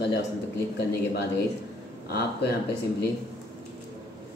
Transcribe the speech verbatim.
वाले ऑप्शन पर क्लिक करने के बाद गाइस आपको यहाँ पे सिंपली